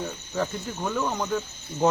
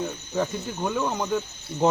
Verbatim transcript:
traffic হলেও আমাদের